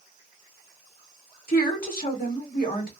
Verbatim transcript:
Here to show them we aren't